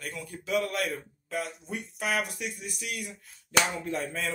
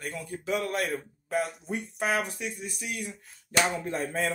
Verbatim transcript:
They gonna get better later. About week five or six of this season, y'all gonna be like, man,